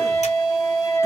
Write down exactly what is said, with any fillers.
(no speech)